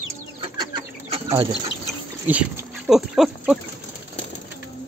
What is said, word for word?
आ जा।